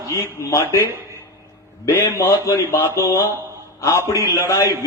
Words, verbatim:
જીત માટે બે મહત્વની બાતોમાં આપણી લડાઈ